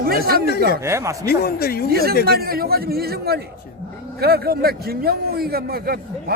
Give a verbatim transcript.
왜 삼들이야? 예, 맞습니다. 미군들이 육이오 이승만이가 요가 지금 이승만이. 그, 그, 막, 김영웅이가 막, 그,